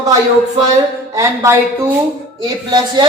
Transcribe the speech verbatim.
का योगफल n by to e plus s